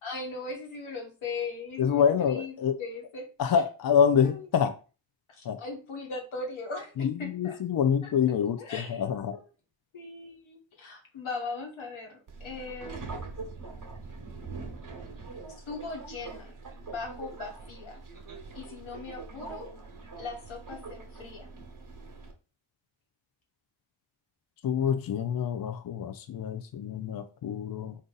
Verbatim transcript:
Ay, no, ese sí me lo sé. Es Es muy bueno. eh, triste ese. ¿A, a dónde? Ay, al purgatorio. Sí, sí es bonito y me gusta. Sí. Va, vamos a ver. Eh, subo llena, bajo vacía. Y si no me apuro, la sopa se enfría. Subo lleno, bajo vacía, y se me apuro.